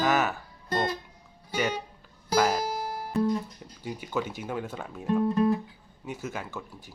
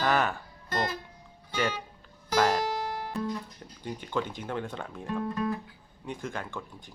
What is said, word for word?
ห้าหกเจ็ดแปดจริงๆกดจริงๆต้องเป็นลักษณะนี้นะครับนี่คือการกดจริง